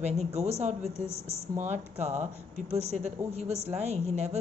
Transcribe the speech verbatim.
When he goes out with his smart car, people say that, oh, he was lying. He never